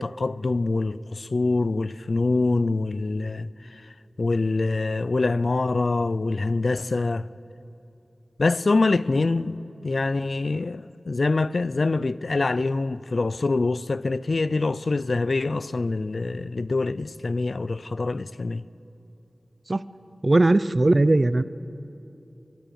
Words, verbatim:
التقدم والقصور والفنون وال... وال... والعمارة والهندسة. بس هما الاتنين يعني زي ما ك... زي ما بيتقال عليهم في العصور الوسطى كانت هي دي العصور الذهبية أصلا لل... للدول الإسلامية أو للحضارة الإسلامية. صح. هو انا عارف هقول حاجه يعني